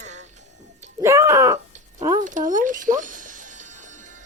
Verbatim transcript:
Ya. Aa, daha varmış lan.